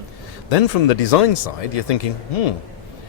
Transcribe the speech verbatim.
Then from the design side, you're thinking, hmm,